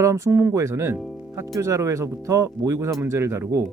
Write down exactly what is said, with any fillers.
이처럼 숙문고에서는 학교 자료에서부터 모의고사 문제를 다루고